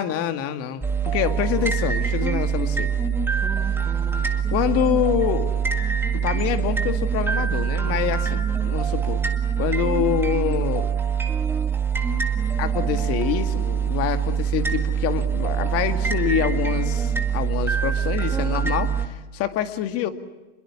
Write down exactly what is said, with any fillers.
Não, não, não. Porque, presta atenção, deixa eu dizer um negócio a você. Quando... Pra mim é bom porque eu sou programador, né? Mas assim, vamos supor. Quando acontecer isso, vai acontecer tipo que vai sumir algumas, algumas profissões, isso é normal. Só que vai surgir